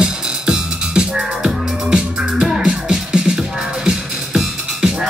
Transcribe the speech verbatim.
(no speech)